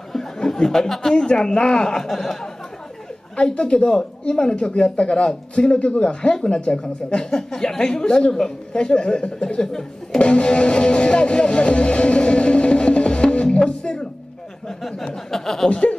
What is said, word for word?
やりてえじゃんなあ、言っとくけど今の曲やったから次の曲が早くなっちゃう可能性ある。いや大丈夫大丈夫大丈夫大丈夫押してるの押してる